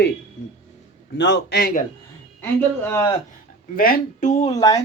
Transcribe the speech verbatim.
Now angle. Angle uh, when two lines